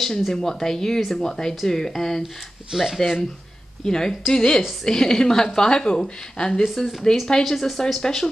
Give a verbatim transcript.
in what they use and what they do, and let them, you know, do this in my Bible. And this is, these pages are so special